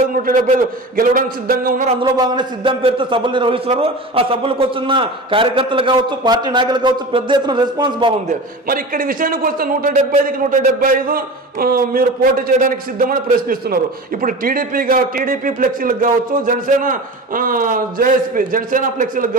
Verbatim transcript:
నూట డెబ్బై ఐదు గెలవడానికి సిద్ధంగా ఉన్నారు. అందులో భాగంగానే సిద్ధం పేరుతో సభలు నిర్వహిస్తున్నారు. ఆ సభలకు వస్తున్న కార్యకర్తలు కావచ్చు, పార్టీ నాయకులు కావచ్చు, పెద్ద ఎత్తున రెస్పాన్స్ బాగుంది. మరి ఇక్కడి విషయానికి వస్తే నూట డెబ్బై ఐదుకి నూట డెబ్బై ఐదు మీరు పోటీ చేయడానికి సిద్ధమని ప్రశ్నిస్తున్నారు. ఇప్పుడు టీడీపీ టీడీపీ ఫ్లెక్సీలకు కావచ్చు, జనసేన జేఎస్పీ జనసేన ఫ్లెక్సీలకు